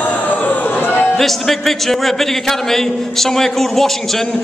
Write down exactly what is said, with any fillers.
This is the big picture. We're at Bidding Academy, somewhere called Washington.